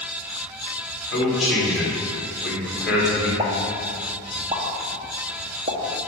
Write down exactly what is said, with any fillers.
O children, we prepare to be